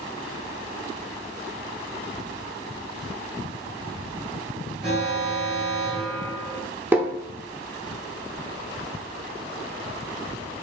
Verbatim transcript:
(no speech)